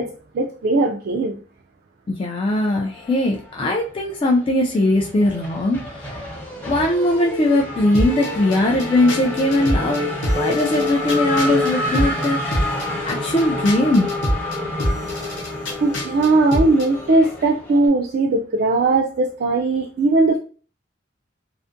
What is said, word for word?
Let's let's play a game. Yeah, hey, I think something is seriously wrong. One moment we were playing that V R adventure game, and now why does everything around us look like an actual game? Yeah, I noticed that too. See the grass, the sky, even the